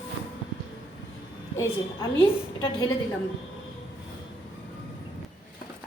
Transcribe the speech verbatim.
এই যে আমি এটা ঢেলে দিলাম।